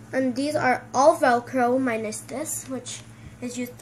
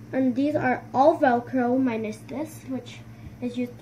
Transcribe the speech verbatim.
And these are all Velcro minus this, which is used